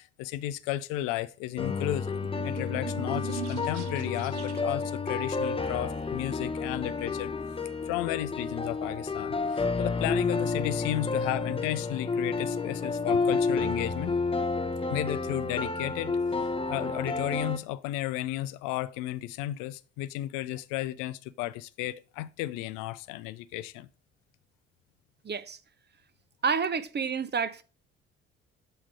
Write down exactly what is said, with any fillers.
The city's cultural life is inclusive. It reflects not just contemporary art but also traditional craft, music, and literature from various regions of Pakistan. So, the planning of the city seems to have intentionally created spaces for cultural engagement, whether through dedicated uh, auditoriums, open air venues, or community centers, which encourages residents to participate actively in arts and education. Yes, I have experienced that